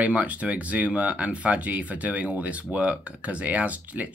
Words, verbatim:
very much to Exuma and Faji for doing all this work, because it has literally